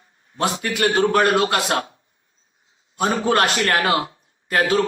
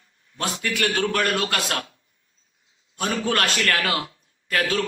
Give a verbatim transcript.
मस्तीतले दुर्बळ लोक आसा अनुकूल आशिल्ल्यानं त्या दुर्बळ